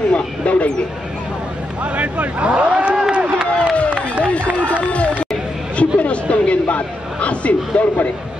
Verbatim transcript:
दौड़ेंगे। सुपर उत्तम गेंदबाज आसिम दौड़ पड़े।